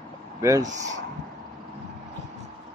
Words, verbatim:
beş